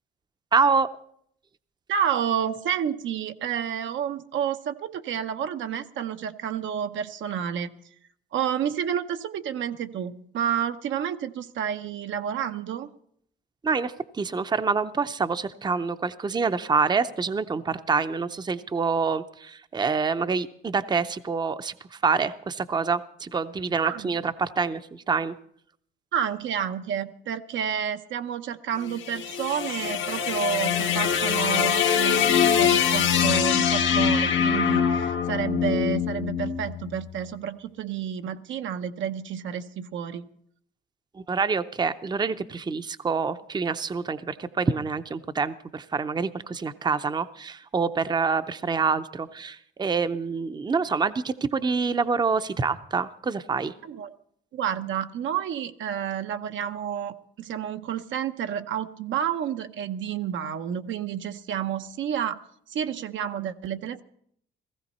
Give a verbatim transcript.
Ciao! Ciao, senti, eh, ho, ho saputo che al lavoro da me stanno cercando personale. Oh, mi sei venuta subito in mente tu, ma ultimamente tu stai lavorando? No, in effetti sono ferma da un po' e stavo cercando qualcosina da fare, specialmente un part-time. Non so se il tuo, eh, magari da te si può, si può fare questa cosa, si può dividere un attimino tra part-time e full-time. Anche, anche, perché stiamo cercando persone proprio che facciano tipo diciotto diciotto ore, quindi sarebbe, sarebbe perfetto per te, soprattutto di mattina alle tredici saresti fuori. Un orario che, l'orario che preferisco più in assoluto, anche perché poi rimane anche un po' tempo per fare magari qualcosina a casa, no? O per, per fare altro. Ehm, non lo so, ma di che tipo di lavoro si tratta? Cosa fai? Allora, guarda, noi eh, lavoriamo, siamo un call center outbound e di inbound, quindi gestiamo sia, sia riceviamo delle telefonate